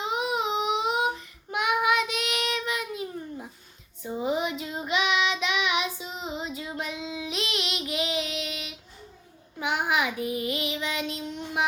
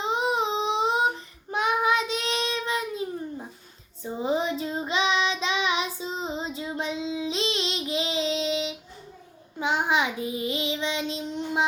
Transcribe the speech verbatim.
ಮಹಾದೇವ ನಿಮ್ಮ ಸೋಜುಗಾದ ಸೂಜು ಮಲ್ಲಿಗೆ ಮಹಾದೇವ ನಿಮ್ಮ